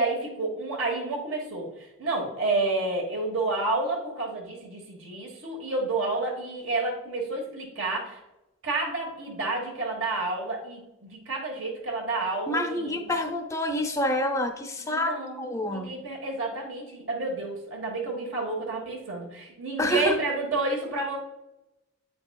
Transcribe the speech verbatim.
Aí ficou, um, aí uma começou, não, é, eu dou aula por causa disso, disso, disso, e eu dou aula, e ela começou a explicar cada idade que ela dá aula e de cada jeito que ela dá aula. Mas ninguém perguntou isso a ela, que saco! Não, ninguém, exatamente, meu Deus, ainda bem que alguém falou o que eu tava pensando. Ninguém perguntou isso pra você.